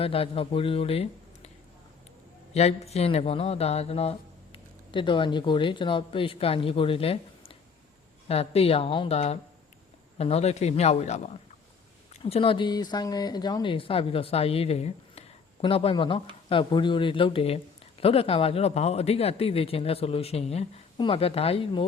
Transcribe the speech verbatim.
ဒါကျွန်တော်ဗီဒီယိုလေးရိုက်ရှင်းနေပေါ့နော်ဒါကျွန်တော်တစ်တော်ညီကိုလေးကျွန်တော် page ကညီကိုလေးလည်းအဲသိရအောင်ဒါ နောက်တစ် clip မျှဝေတာပါကျွန်တော်ဒီဆိုင်ငယ်အကြောင်းတွေစပြီးတော့စာရေးတယ်ခုနောက်ပိုင်းပေါ့နော်အဲဗီဒီယိုတွေလုပ်တယ်လုပ်တဲ့အခါမှာကျွန်တော်ဘာလို့အဓိကသိသိချင်လဲဆိုလို့ရှိရင်ဥပမာပြဒါကြီး